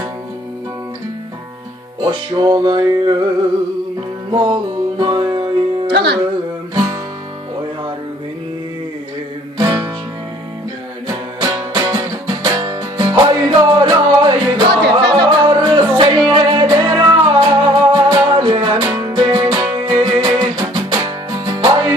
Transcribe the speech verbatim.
Hoş olayım, olmayayım. Tamam. O yar benim kime ne? Haydar haydar seyreder alem beni.